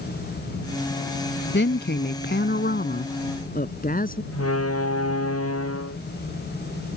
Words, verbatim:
Then came a panorama of dazzling